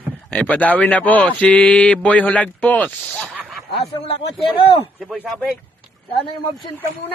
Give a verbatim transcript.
Ay, padawi na po si Boy Hulagpos. Asong lakwat yan o. Si Boy Sabik. Sana yung mabsent ka muna.